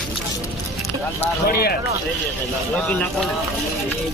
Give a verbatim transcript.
નાખો ને